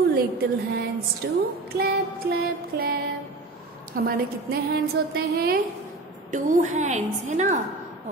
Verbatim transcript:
little hands to clap clap clap. हमारे कितने hands होते हैं? Two hands है ना.